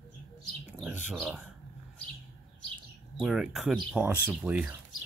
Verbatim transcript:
is uh, where it could possibly